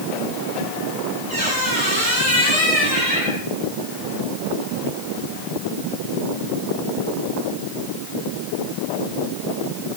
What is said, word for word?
(no speech)